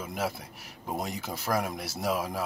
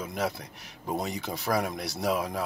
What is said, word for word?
or nothing. But when you confront them, there's no, no.